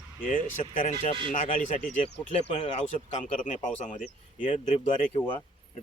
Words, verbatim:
हे शेतकऱ्यांच्या नागाळीसाठी जे कुठले पण औषध काम करत नाही पावसामध्ये, हे ड्रिपद्वारे किंवा